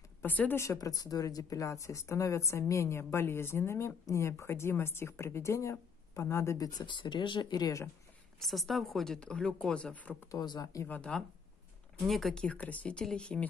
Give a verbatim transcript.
Последующие процедуры депиляции становятся менее болезненными, и необходимость их проведения понадобится все реже и реже. В состав входит глюкоза, фруктоза и вода. Никаких красителей, химических